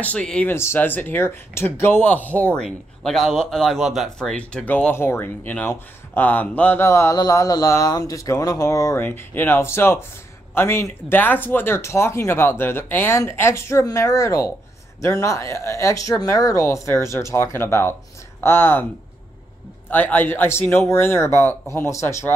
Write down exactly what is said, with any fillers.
Actually even says it here, to go a-whoring. Like, I, lo I love that phrase, to go a-whoring, you know. Um, la la la la la la la, I'm just going a-whoring, you know. So, I mean, that's what they're talking about there. And extramarital. They're not, uh, extramarital affairs they're talking about. Um, I, I, I see nowhere in there about homosexuality.